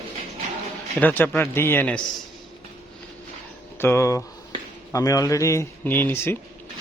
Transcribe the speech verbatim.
এটা হচ্ছে আপনার ডিএনএস। তো আমি অলরেডি নিয়ে নিছি।